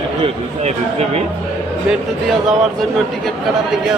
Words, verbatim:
bed দিয়ে যাওয়ার জন্য টিকিট কাটার দিকে